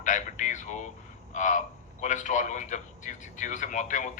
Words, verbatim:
diabetes हो, cholesterol हो, इन जब चीज़ चीज़ों से मौतें होती